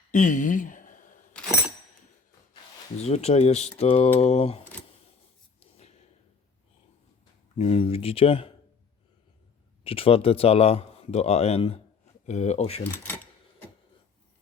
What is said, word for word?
I zazwyczaj jest to, nie wiem, widzicie? Czy czwarte cala do A N osiem.